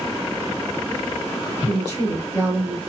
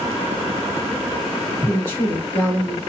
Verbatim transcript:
Entry following